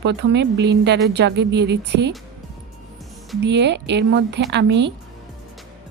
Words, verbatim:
প্রথমে ব্লেন্ডারের জগে দিয়ে দিচ্ছি। দিয়ে এর মধ্যে আমি